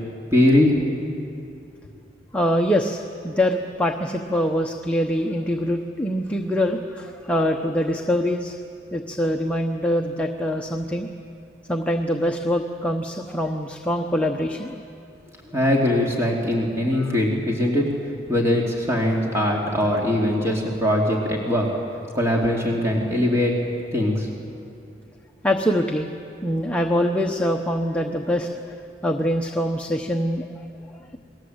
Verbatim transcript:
Perry? Uh, yes, their partnership uh, was clearly integral, integral uh, to the discoveries. It's a reminder that uh, something, sometimes the best work comes from strong collaboration. I agree, it's like in any field, isn't it? Whether it's science, art, or even just a project at work, collaboration can elevate things. Absolutely. Mm, I've always uh, found that the best uh, brainstorm session